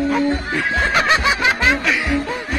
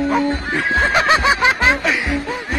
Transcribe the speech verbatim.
(no speech)